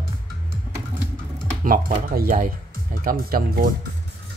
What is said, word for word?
mọc và rất là dày, hai cắm một trăm vôn.